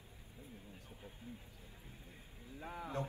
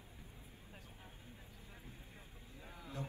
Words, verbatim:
Là, donc